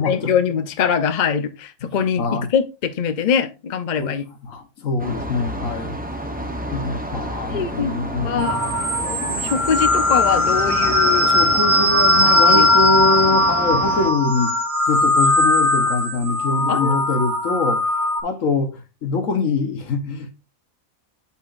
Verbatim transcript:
勉強にも力が入る。そこに行くぞって決めてね、頑張ればいい。そうですね。はい。は食事とかはどういう食事は割と、はい、ホテルにずっと閉じ込められてる感じなんで、基本的にホテルと、あと、どこに